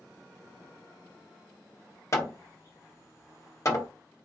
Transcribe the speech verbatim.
(no speech)